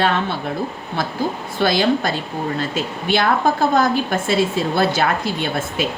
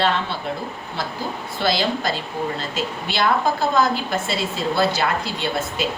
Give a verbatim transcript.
ಧಾಮಗಳು ಮತ್ತು ಸ್ವಯಂ ಪರಿಪೂರ್ಣತೆ ವ್ಯಾಪಕವಾಗಿ ಪಸರಿಸಿರುವ ಜಾತಿ ವ್ಯವಸ್ಥೆ